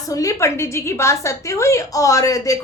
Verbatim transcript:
सुन ली पंडित जी की बात सत्य हुई और देखो